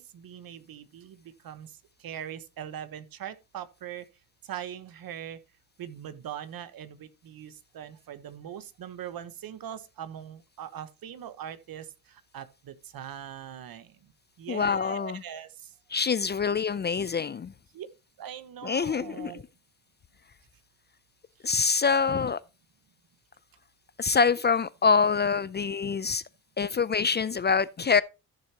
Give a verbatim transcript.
Be My Baby becomes Carrie's eleventh chart topper, tying her with Madonna and Whitney Houston for the most number one singles among uh, uh, female artists at the time. Wow. Yes. She's really amazing. Yes, I know. So, aside from all of these informations about Carrie,